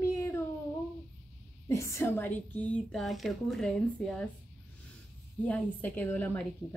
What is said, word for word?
miedo. Esa mariquita, qué ocurrencias. Y ahí se quedó la mariquita.